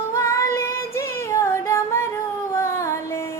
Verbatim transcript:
वाले जियो डमरू वाले।